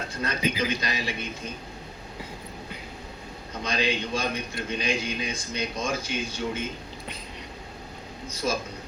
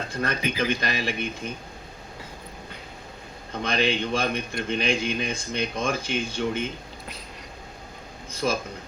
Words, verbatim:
प्रार्थना की कविताएं लगी थी। हमारे युवा मित्र विनय जी ने इसमें एक और चीज जोड़ी, स्वप्न।